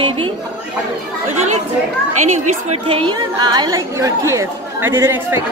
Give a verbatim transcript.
Baby, would you like to? Any wish for Taeyeon? I like your gift. I didn't expect